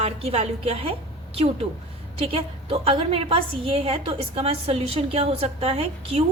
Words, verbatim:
Are की value क्या है, क्यू टू। ठीक है, तो अगर मेरे पास ये है तो इसका मैं सोल्यूशन क्या हो सकता है, क्यू